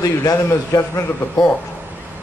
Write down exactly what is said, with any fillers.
The unanimous judgment of the court